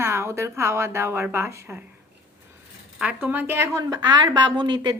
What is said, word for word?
না ওদের খাওয়া দাওয়ার বাসায়। আর তোমাকে এখন আর বাবু নিতে